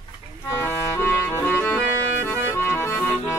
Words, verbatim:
(no speech)